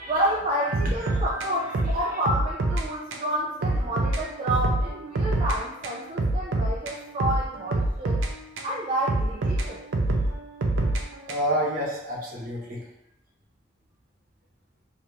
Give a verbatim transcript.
Well, bicycle supports more farming tools, drones can monitor ground in real time, sensors can measure soil moisture and guide irrigation. Uh, yes, absolutely.